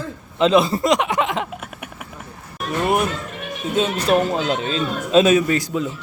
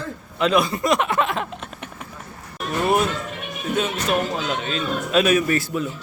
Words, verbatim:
Ano? Yun. Ito yung gusto kong alarin. Ano yung baseball oh.